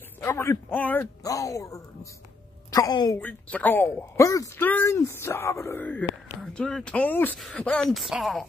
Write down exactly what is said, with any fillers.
seventy-five dollars. Two weeks ago, fifteen seventy. Two toast and sauce.